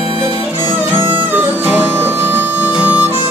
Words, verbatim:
(no speech)